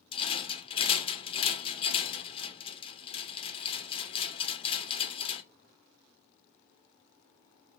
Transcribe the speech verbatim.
(no speech)